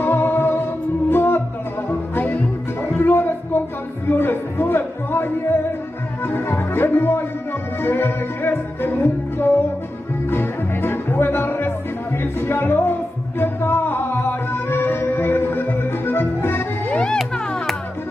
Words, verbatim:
Con canciones no le fallen, que no hay una mujer en este mundo que pueda resistirse a los detalles.